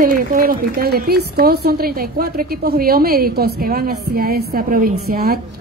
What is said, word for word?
El equipo del Hospital de Pisco, son treinta y cuatro equipos biomédicos que van hacia esta provincia.